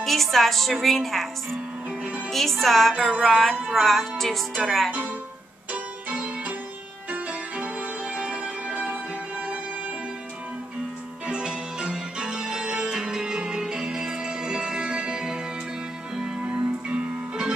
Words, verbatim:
Isa Shireen has. Isa Iran Ra Dustoran.